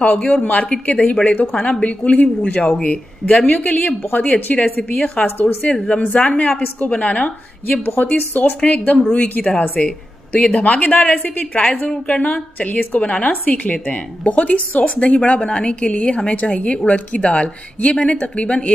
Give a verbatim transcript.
खाओगे और मार्केट के दही बड़े तो खाना बिल्कुल ही भूल जाओगे। गर्मियों के लिए बहुत ही अच्छी रेसिपी है, खासतौर से रमजान में आप इसको बनाना। ये बहुत ही सॉफ्ट है, एकदम रुई की तरह से। तो ये धमाकेदार रेसिपी ट्राई जरूर करना। चलिए इसको बनाना सीख लेते हैं। बहुत ही सॉफ्ट दही बड़ा बनाने के लिए हमें चाहिए उड़द की दाल। ये मैंने तकरीबन